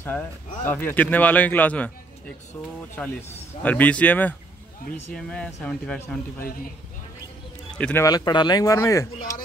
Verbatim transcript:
है काफ़ी। कितने वाले हैं क्लास में? एक सौ चालीस। और बी सी ए में? बी सी ए में सेवेंटी फाइव सेवेंटी फाइव की। इतने बालक पढ़ा लें एक बार में ये?